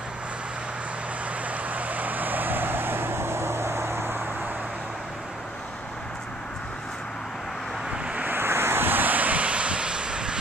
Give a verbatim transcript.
(no speech)